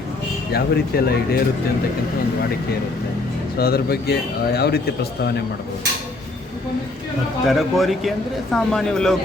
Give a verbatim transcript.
ಯಾವ ರೀತಿ ಎಲ್ಲ ಈಡೇರುತ್ತೆ ಅಂತಕ್ಕಂಥ ಒಂದು ವಾಡಿಕೆ ಇರುತ್ತೆ. ಸೊ ಅದ್ರ ಬಗ್ಗೆ ಯಾವ ರೀತಿ ಪ್ರಸ್ತಾವನೆ ಮಾಡ್ಬೋದು? ಭಕ್ತರ ಕೋರಿಕೆ ಅಂದರೆ ಸಾಮಾನ್ಯ ಲೌಕಿಕ